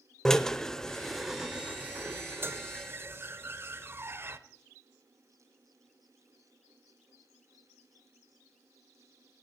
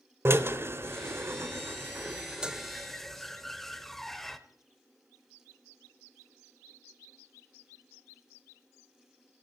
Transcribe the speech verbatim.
(no speech)